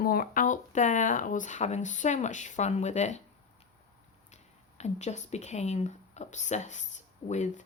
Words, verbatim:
more out there. I was having so much fun with it and just became obsessed with